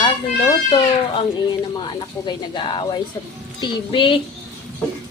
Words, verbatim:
Magluto. Ang iyan ng mga anak ko guys nag-aaway sa T V.